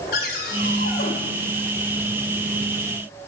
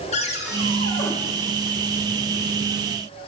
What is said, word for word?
(no speech)